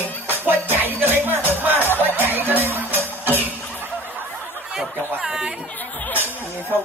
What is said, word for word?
หัวใจก็เลยมากมากหัวใจก็เลยจบจังหวะพอดี